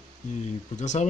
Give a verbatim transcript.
Y pues ya saben.